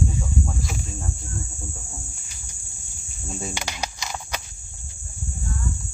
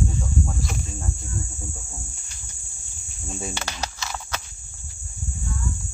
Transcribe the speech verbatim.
Ito, malusog tingnan. Tingnan natin ito kung maganda yung laman.